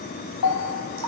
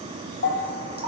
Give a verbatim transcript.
(no speech)